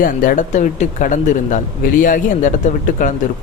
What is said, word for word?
அந்த இடத்த விட்டு கடந்திருந்தால் வெளியாகி அந்த இடத்த விட்டு கடந்திருக்கும்